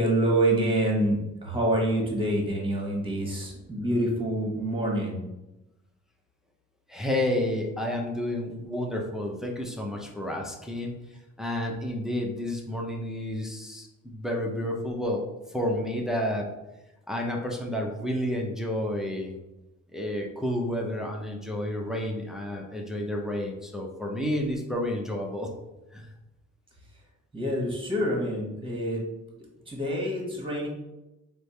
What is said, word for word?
Hello again. How are you today, Daniel, in this beautiful morning? Hey, I am doing wonderful. Thank you so much for asking. And indeed, this morning is very beautiful. Well, for me, that I'm a person that really enjoy uh, cool weather and enjoy rain and enjoy the rain. So for me, it is very enjoyable. Yeah, sure. I mean, uh, today it's raining